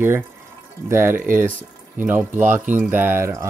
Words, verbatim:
here that is, you know, blocking that